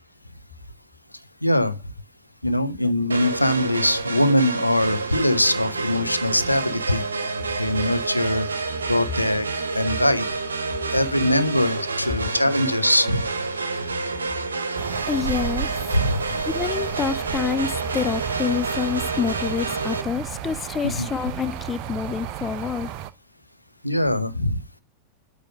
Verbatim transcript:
Yeah, you know, in many families, women are pillars of emotional stability. They nurture, protect, and guide every member through challenges. Yes, even in tough times, their optimism motivates others to stay strong and keep moving forward. Yeah,